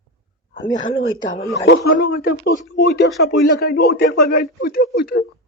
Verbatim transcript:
আমি এখানে হইতাম আমি ওখানে হইতাম ওইটা সাপ ওই লাগাই ওইটা লাগাই ওইটা ওইটা